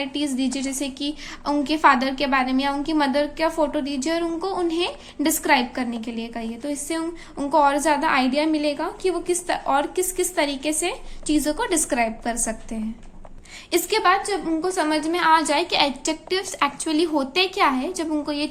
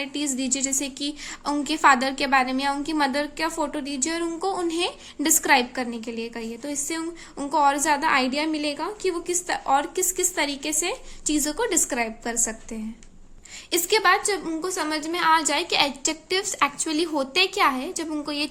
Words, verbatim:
Qualities दीजिए, जैसे कि उनके फादर के बारे में या उनकी मदर का फोटो दीजिए और उनको उन्हें डिस्क्राइब करने के लिए कहिए। तो इससे उन, उनको और ज़्यादा आइडिया मिलेगा कि वो किस और किस किस तरीके से चीज़ों को डिस्क्राइब कर सकते हैं। इसके बाद जब उनको समझ में आ जाए कि एडजेक्टिव्स एक्चुअली होते क्या है, जब उनको ये